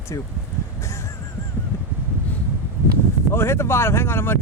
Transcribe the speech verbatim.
too. Oh, hit the bottom. Hang on, I'm gonna